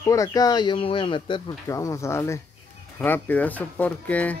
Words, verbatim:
Por acá yo me voy a meter porque vamos a darle rápido eso porque